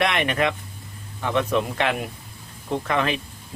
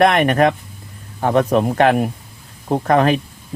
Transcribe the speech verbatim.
ได้นะครับเอาผสมกันคลุกเข้าให้